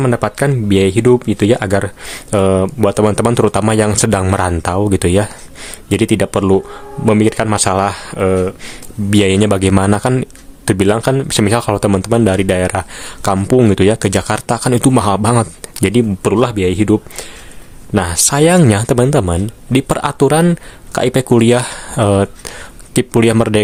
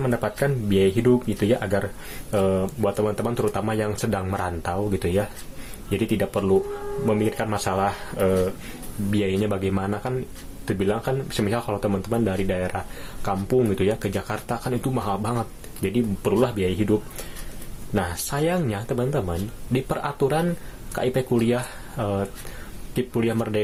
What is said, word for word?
mendapatkan biaya hidup gitu ya, agar e, buat teman-teman terutama yang sedang merantau gitu ya. Jadi tidak perlu memikirkan masalah e, biayanya bagaimana, kan terbilang kan semisal kalau teman-teman dari daerah kampung gitu ya ke Jakarta kan itu mahal banget. Jadi perlulah biaya hidup. Nah, sayangnya teman-teman di peraturan K I P kuliah e, K I P Kuliah Merdeka